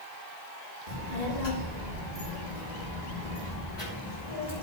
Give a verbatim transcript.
Ayan na.